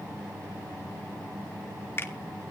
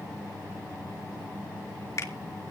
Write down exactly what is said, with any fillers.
(no speech)